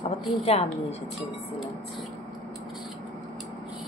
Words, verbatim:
আবার তিনটা আম নিয়ে এসেছে এক্সেলেন্স।